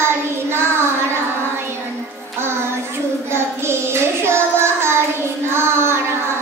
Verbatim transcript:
Hari Narayan Achyut Keshav Hari Narayan.